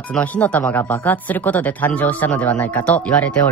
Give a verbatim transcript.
の火の玉が爆発することで誕生したのではないかと言われておる。